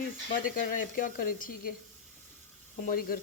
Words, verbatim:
बातें कर रहे हैं, अब क्या करें। ठीक है, हमारी घर